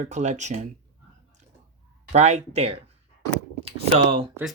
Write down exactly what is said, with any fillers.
collection right there. So this